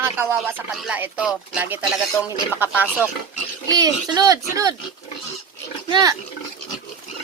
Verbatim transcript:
Kawawa sa kanila, ito. Lagi talaga tong hindi makapasok. Eh, sulod, sulod. Na.